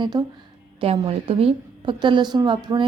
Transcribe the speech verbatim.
येतो, त्यामुळे तुम्ही फक्त लसूण वापरून